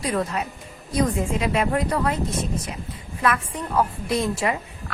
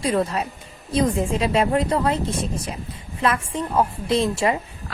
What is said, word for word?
প্রতিরোধ হয়। ইউজেস, এটা ব্যবহৃত হয় কিসে কিসে? ফ্লাক্সিং অফ ডেঞ্জার,